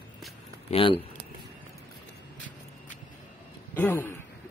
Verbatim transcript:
Yan.